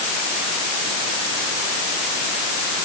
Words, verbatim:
(no speech)